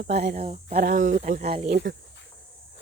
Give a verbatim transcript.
Para, parang tanghali na.